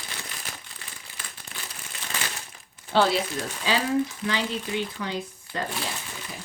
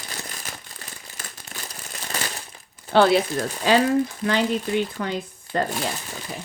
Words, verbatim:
Oh, yes, it does. M ninety-three twenty-seven. Yes, okay.